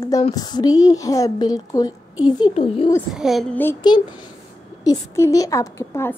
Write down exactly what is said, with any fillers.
एकदम फ्री है, बिल्कुल इजी टू यूज़ है, लेकिन इसके लिए आपके पास